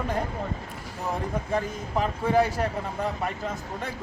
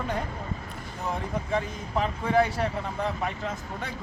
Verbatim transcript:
তো রিফাত গাড়ি পার্ক করে এসে এখন আমরা বাইক ট্রান্সপোর্টে